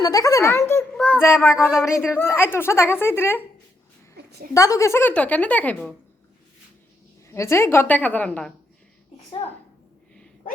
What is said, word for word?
না দেখা যায় না যায় মা কথা বলে ইতরে এই তোর সাথে দেখাছে ইতরে দাদু গেছে কই তো কেন দেখাইবো এই যে ঘর দেখা দাঁড়ানটা দেখছো